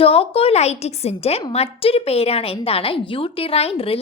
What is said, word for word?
ടോക്കോലൈറ്റിക്സിന്റെ മറ്റൊരു പേരാണ് എന്താണ് യൂട്ടിറൈൻ